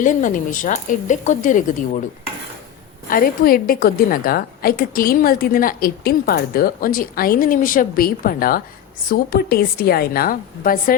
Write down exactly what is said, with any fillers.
ಇಲ್ಲಿನ ನಿಮಿಷ ಎಡ್ಡೆ ಕೊದ್ದಿರೆಗದಿವೋಡು ಅರೆಪು ಎಡ್ಡೆ ಕೊದ್ದಿನಾಗ ಐಕ ಕ್ಲೀನ್ ಮಲ್ತಿದಿನ ಎಟ್ಟಿನ ಪಾರ್ದು ಒಂಜಿ ಐದು ನಿಮಿಷ ಬೇಯ್ಪಂಡ ಸೂಪರ್ ಟೇಸ್ಟಿ ಆಯ್ನ ಬಸಳೆ